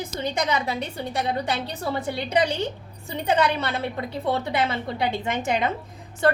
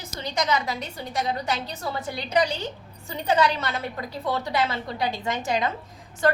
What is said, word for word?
సునీత గారిదండి. సునీత గారు thank you so much. Literally Sunitha గారి మనం ఇప్పటికి ఫోర్త్ టైం అనుకుంటా డిజైన్ చేయడం. సో